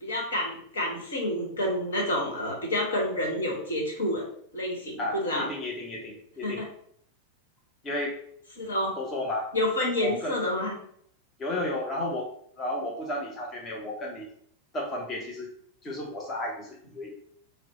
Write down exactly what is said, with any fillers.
比较感感性跟那种呃比较跟人有接触的类型，不啊，知道。一定一定一定一定，因为是哦，都说嘛，有分颜色的吗？有有有，然后我然后我不知道你察觉没有，我跟你的分别其实就是我是 I， 你是 E 而已。